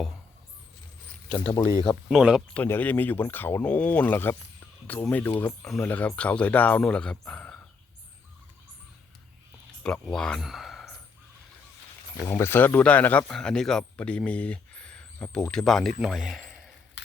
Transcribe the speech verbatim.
จันทบุรีครับนู่นแหละครับส่วนใหญ่ก็จะมีอยู่บนเขานู่นแหละครับซูมให้ดูครับนู่นแหละครับเขาสายดาวนู่นแหละครับกระวานลองไปเซิร์ชดูได้นะครับอันนี้ก็พอดีมีมาปลูกที่บ้านนิดหน่อย